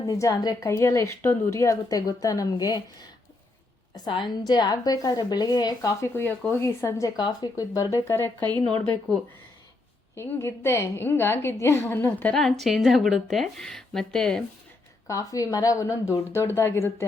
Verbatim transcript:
ನಿಜ. ಅಂದರೆ ಕೈಯೆಲ್ಲ ಎಷ್ಟೊಂದು ಉರಿ ಆಗುತ್ತೆ ಗೊತ್ತಾ ನಮಗೆ. ಸಂಜೆ ಆಗಬೇಕಾದ್ರೆ ಬೆಳಗ್ಗೆ ಕಾಫಿ ಕುಯ್ಯೋಕೆ ಹೋಗಿ ಸಂಜೆ ಕಾಫಿ ಕುಯ್ದು ಬರಬೇಕಾದ್ರೆ ಕೈ ನೋಡಬೇಕು ಹಿಂಗಿದ್ದೆ ಹಿಂಗಾಗಿದ್ಯಾ ಅನ್ನೋ ಥರ ಚೇಂಜ್ ಆಗಿಬಿಡುತ್ತೆ. ಮತ್ತು ಕಾಫಿ ಮರ ಒಂದೊಂದು ದೊಡ್ಡ ದೊಡ್ಡದಾಗಿರುತ್ತೆ.